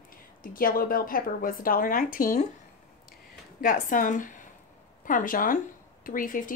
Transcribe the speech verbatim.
The yellow bell pepper was a dollar nineteen. Got some Parmesan, three fifty.